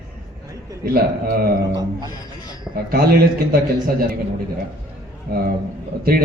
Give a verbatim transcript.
ಇಲ್ಲ, ಕಾಲು ಇಳಿಯೋದಕ್ಕಿಂತ ಕೆಲಸ ಜಾಗ ನೋಡಿದ್ದೀರಾ? ತ್ರೀ